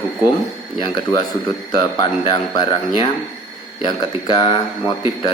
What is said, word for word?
hukum, yang kedua sudut pandang barangnya, yang ketiga motif dari